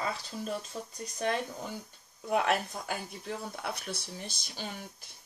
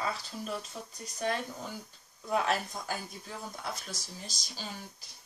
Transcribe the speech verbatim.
achthundertvierzig Seiten und war einfach ein gebührender Abschluss für mich. Und